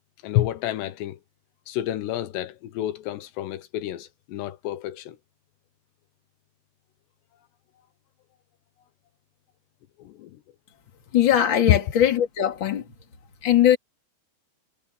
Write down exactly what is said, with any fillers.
And over time, I think student learns that growth comes from experience, not perfection. Yeah, I agreed with your point. And uh,